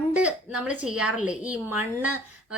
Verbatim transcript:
പണ്ട് നമ്മൾ ചെയ്യാറില്ലേ ഈ മണ്ണ്